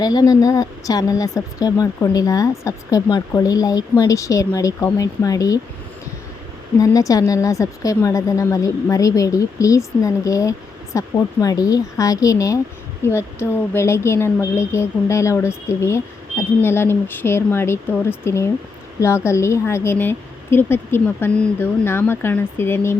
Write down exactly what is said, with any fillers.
ಎಲ್ಲ ನನ್ನ ಚಾನಲ್ನ ಸಬ್ಸ್ಕ್ರೈಬ್ ಮಾಡ್ಕೊಂಡಿಲ್ಲ, ಸಬ್ಸ್ಕ್ರೈಬ್ ಮಾಡ್ಕೊಳ್ಳಿ, ಲೈಕ್ ಮಾಡಿ, ಶೇರ್ ಮಾಡಿ, ಕಾಮೆಂಟ್ ಮಾಡಿ. ನನ್ನ ಚಾನಲ್ನ ಸಬ್ಸ್ಕ್ರೈಬ್ ಮಾಡೋದನ್ನು ಮರಿ ಮರಿಬೇಡಿ ಪ್ಲೀಸ್, ನನಗೆ ಸಪೋರ್ಟ್ ಮಾಡಿ. ಹಾಗೆಯೇ ಇವತ್ತು ಬೆಳಗ್ಗೆ ನನ್ನ ಮಗಳಿಗೆ ಗುಂಡ ಎಲ್ಲ ಹೊಡಿಸ್ತೀವಿ, ಅದನ್ನೆಲ್ಲ ನಿಮಗೆ ಶೇರ್ ಮಾಡಿ ತೋರಿಸ್ತೀನಿ ವ್ಲಾಗಲ್ಲಿ. ಹಾಗೆಯೇ ತಿರುಪತಿ ತಿಮ್ಮಪ್ಪನದು ನಾಮ ಕಾಣಿಸ್ತಿದೆ ನಿಮ್ಮ